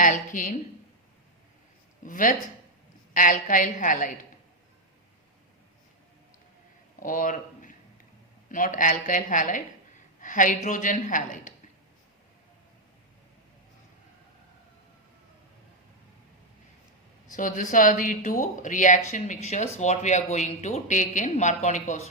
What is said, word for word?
alkene with alkyl halide, or not alkyl halide, hydrogen halide. So these are the two reaction mixtures what we are going to take in Marconi-Kostler.